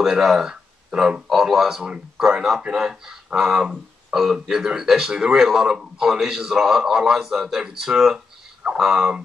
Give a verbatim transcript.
that uh, that I idolised when growing up, you know. Um, I, yeah, there, actually, there were a lot of Polynesians that I idolised, uh, David Tua, um,